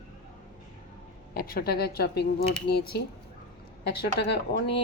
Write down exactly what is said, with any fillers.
একশো টাকায় chopping board নিয়েছি। একশো টাকায় অনেক